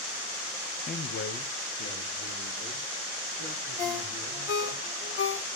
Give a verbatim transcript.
Anyway, yeah,